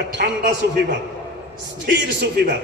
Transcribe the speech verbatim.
ঠান্ডা সুফিবাদ, স্থির সুফিবাদ।